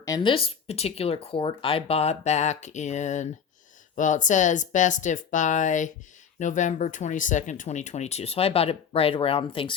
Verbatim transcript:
And this particular quart I bought back in, well, it says best if by November twenty-second, twenty twenty-two. So I bought it right around Thanksgiving.